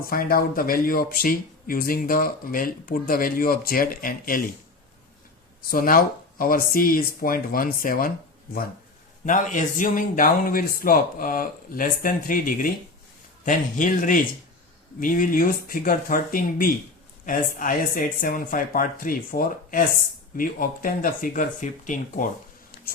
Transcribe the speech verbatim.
Find out the value of C using the well, put the value of Z and L E. So now our C is zero point one seven one. Now assuming downward slope uh, less than three degree, then hill ridge, we will use figure thirteen B as I S eight seventy-five part three. For S, we obtain the figure fifteen code.